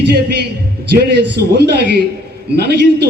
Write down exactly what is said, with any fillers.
BJP JDS ಒಂದಾಗಿ ನನಗಿಂತೂ